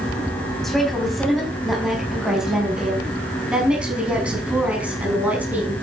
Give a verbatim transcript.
Sprinkle with cinnamon, nutmeg and grated lemon peel. Then mix with the yolks of four eggs and the whites beaten.